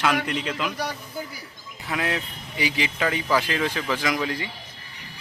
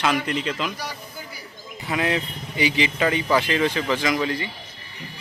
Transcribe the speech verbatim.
শান্তিনিকেতন। এখানে এই গেটটার এই পাশেই রয়েছে বজরংবলীজি।